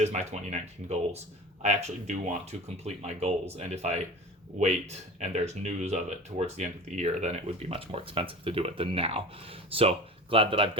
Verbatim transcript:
is my twenty nineteen goals. I actually do want to complete my goals, and if I wait and there's news of it towards the end of the year, then it would be much more expensive to do it than now. So glad that I've got